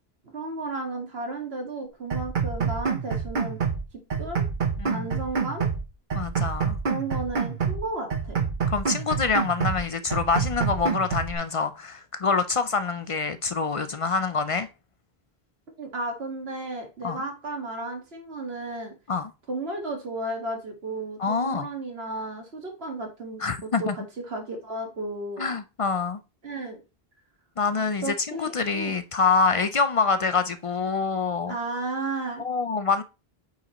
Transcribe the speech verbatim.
그런 거랑은 다른데도 그만큼 나한테 주는 기쁨, 음. 안정감 맞아. 그런 거는 큰 거 같아. 그럼 친구들이랑 만나면 이제 주로 맛있는 거 먹으러 다니면서 그걸로 추억 쌓는 게 주로 요즘은 하는 거네? 아 근데 내가 어, 아까 말한 친구는 어, 동물도 좋아해가지고 어, 동물원이나 수족관 같은 곳도 같이 가기도 하고 어. 응 나는 이제 그렇긴 해. 친구들이 다 애기 엄마가 돼가지고, 아 어, 만,